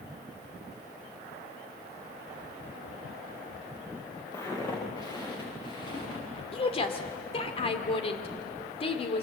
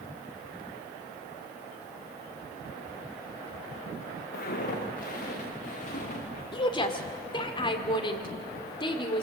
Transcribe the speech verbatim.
You just, that I wouldn't. Davy was